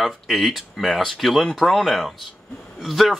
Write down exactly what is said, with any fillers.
have eight masculine pronouns. They're